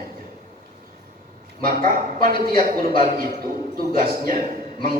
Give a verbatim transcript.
Maka panitia kurban itu tugasnya meng